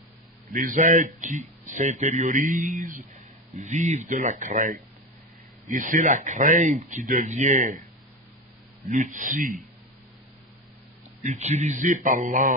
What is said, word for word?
Les êtres qui s'intériorisent vivent de la crainte. Et c'est la crainte qui devient l'outil utilisé par l'âme